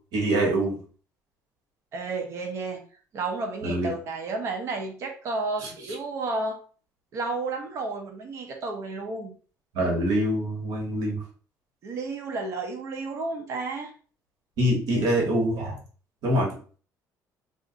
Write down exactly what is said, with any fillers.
i đê i u. Ê, ghê nha, lâu rồi mới nghe từ Ừ. này á, mà cái này chắc, ơ, kiểu, ơ, lâu lắm rồi mình mới nghe cái từ này luôn. Ờ, liêu, quan liêu. Liêu là lời yêu liêu, đúng hông ta? I i, e, u, đúng rồi.